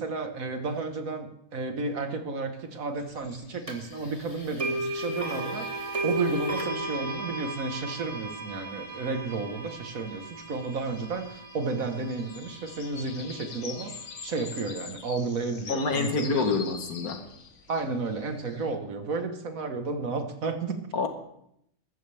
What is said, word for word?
Mesela daha önceden bir erkek olarak hiç adet sancısı çekmemişsin ama bir kadın bedenini sıçradığın anda o duygunun nasıl bir şey olduğunu biliyorsun. Yani şaşırmıyorsun yani. Regl olduğunda şaşırmıyorsun. Çünkü onu daha önceden o beden deneyimlemiş ve senin zihnin bir şekilde onu şey yapıyor yani, algılayabiliyor. Onunla entegre oluyorum aslında. Aynen öyle, entegre oluyor. Böyle bir senaryoda ne yapardın?